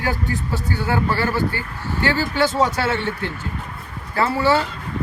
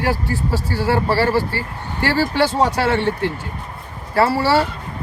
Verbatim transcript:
तीस पस्तीस हजार पगार बसते, ते बी प्लस वाचायला लागलेत त्यांचे. त्यामुळं